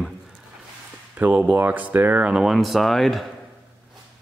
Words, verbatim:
pillow blocks there on the one side.